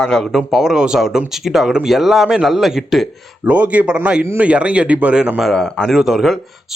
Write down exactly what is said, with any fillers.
ஆகட்டும், power house ஆகட்டும், சிக்கிட் ஆகட்டும், எல்லாமே நல்ல ஹிட்டு. லோகி படம்னா இன்னும் இறங்கி அடிப்பார் நம்ம அனிருத் அவர்கள்.